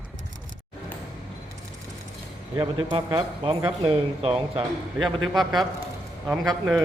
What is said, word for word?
ระยะบันทึกภาพครับพร้อมครับหนึ่งสองสามระยะบันทึกภาพครับพร้อมครับหนึ่ง